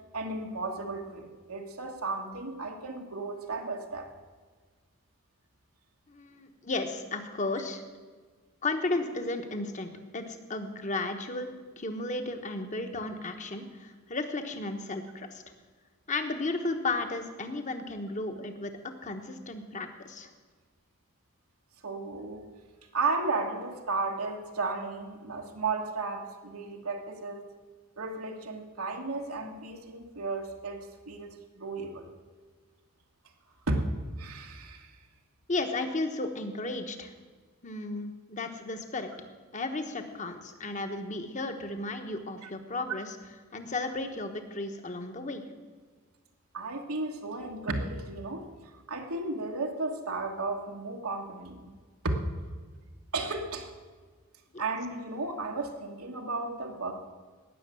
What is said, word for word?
an impossible dream. It's a something I can grow step by step. Yes, of course. Confidence isn't instant, it's a gradual, cumulative, and built on action, reflection, and self trust. And the beautiful part is anyone can grow it with a consistent practice. So I'm ready to start this journey. Now, small steps, daily practices, reflection, kindness, and facing fears. It feels doable. Yes, I feel so encouraged. Hmm, that's the spirit. Every step counts, and I will be here to remind you of your progress and celebrate your victories along the way. I feel so encouraged, you know. I think this is the start of more confidence. Yes. And you know, I was thinking about the work